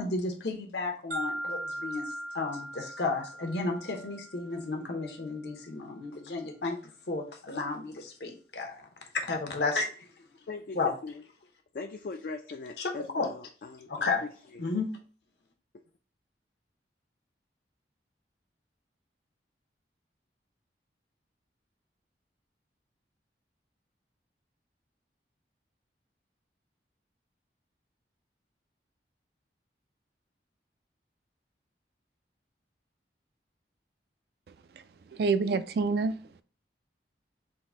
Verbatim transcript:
To just piggyback on what was being um, discussed. Again, I'm Tiffany Stevens, and I'm commissioned in D C, Maryland, Virginia. Thank you for allowing me to speak. God, have a blessed. Thank you, well, Tiffany. Thank you for addressing that. Sure, as well. Um, okay. Mm-hmm. Hey, we have Tina.